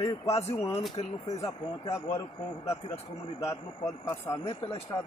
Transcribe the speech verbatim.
Tem quase um ano que ele não fez a ponte e agora o povo daqui das comunidades não pode passar nem pela estrada